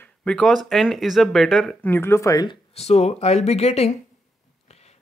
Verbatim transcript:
because N is a better nucleophile. So I'll be getting